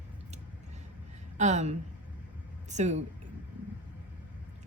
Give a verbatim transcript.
Um, so